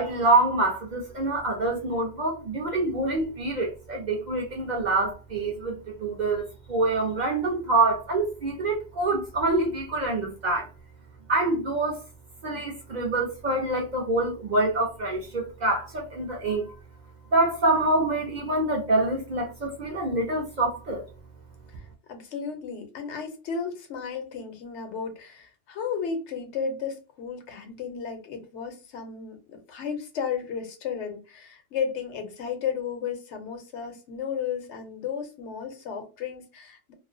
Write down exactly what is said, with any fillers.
long messages in her other's notebook during boring periods, like decorating the last page with doodles, poem, random thoughts, and secret codes only we could understand. And those silly scribbles felt like the whole world of friendship captured in the ink that somehow made even the dullest lecture feel a little softer. Absolutely. And I still smile thinking about how we treated the school canteen like it was some five star restaurant, getting excited over samosas, noodles, and those small soft drinks